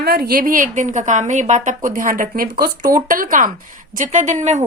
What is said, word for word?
और ये भी एक दिन का काम है, ये बात आपको ध्यान रखनी है, बिकॉज टोटल काम जितने दिन में हो